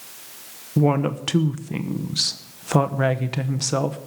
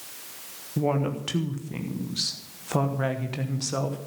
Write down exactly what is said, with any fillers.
One of two things, thought Raggy to himself.